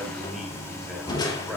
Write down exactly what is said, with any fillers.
unique example.